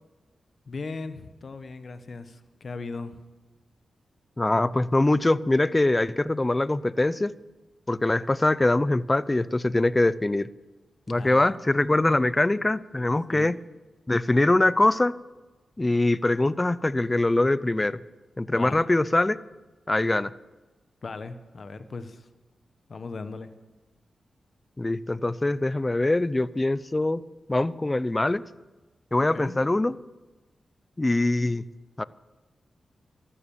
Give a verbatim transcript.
Bien, todo bien, gracias. ¿Qué ha habido? Ah, pues no mucho. Mira que hay que retomar la competencia porque la vez pasada quedamos empate y esto se tiene que definir. ¿Va que va? Ah, Si recuerdas la mecánica, tenemos que definir una cosa y preguntas hasta que el que lo logre primero. Entre más ah, rápido sale, ahí gana. vale, a ver, pues vamos dándole. Listo, entonces déjame ver, yo pienso, vamos con animales. Yo voy Ok, a pensar uno y